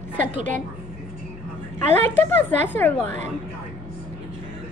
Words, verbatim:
Sentiment. I like the Possessor one.